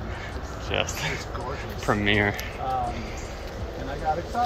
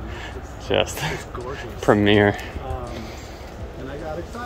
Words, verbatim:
Just it's gorgeous. Premiere. Um, and I got excited.